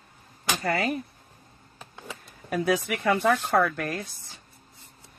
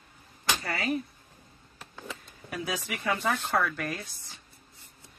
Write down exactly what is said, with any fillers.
Okay? And this becomes our card base.